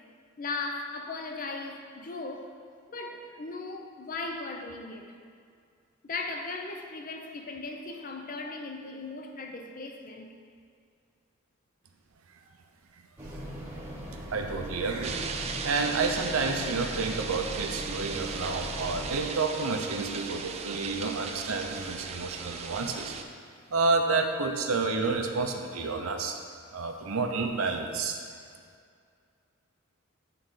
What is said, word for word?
laugh, apologize, joke, but know why you are doing it. That awareness prevents dependency from turning into emotional displacement. I totally agree. And I sometimes, you know, think about kids growing up now, or they talk to machines before they fully, you know, understand humans' emotional nuances. Uh, that puts, uh, you know, responsibility on us uh, to model balance.